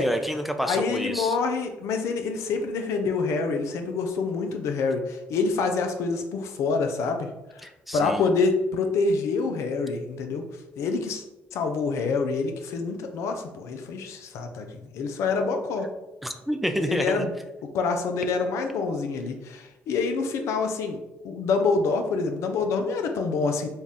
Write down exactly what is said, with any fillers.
É, quem nunca passou Aí por ele isso? morre, mas ele, ele sempre defendeu o Harry, ele sempre gostou muito do Harry. E ele fazia as coisas por fora, sabe? Pra Sim. poder proteger o Harry, entendeu? Ele que salvou o Harry, ele que fez muita... Nossa, pô, ele foi injustiçado, tadinho. Ele só era bocó. Ele era... O coração dele era o mais bonzinho ali. E aí, no final, assim, o Dumbledore, por exemplo, o Dumbledore não era tão bom assim